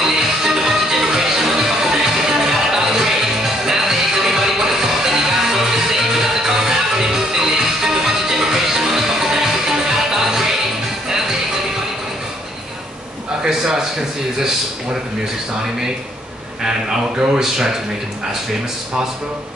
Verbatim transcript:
Okay, so as you can see, this is one of the music styles he made, and our goal is try to make him as famous as possible.